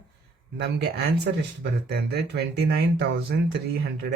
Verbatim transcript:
ನಮಗೆ ಆನ್ಸರ್ ಎಷ್ಟು ಬರುತ್ತೆ ಅಂದರೆ twenty nine thousand three hundred